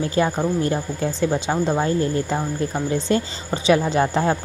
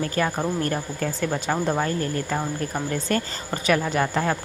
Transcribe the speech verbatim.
मैं क्या करूँ, मीरा को कैसे बचाऊँ। दवाई ले लेता है उनके कमरे से और चला जाता है।